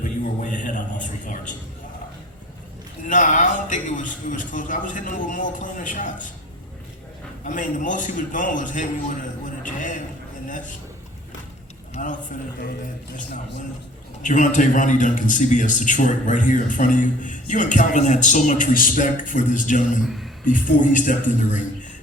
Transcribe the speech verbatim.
You were way ahead on all three cards. No, I don't think it was it was close. I was hitting him with more cleaner shots. I mean, the most he was doing was hitting me with a with a jab, and that's I don't feel as though that that's not winning. Gervonta Ronnie Duncan, C B S Detroit, right here in front of you. You and Calvin had so much respect for this gentleman before he stepped in the ring.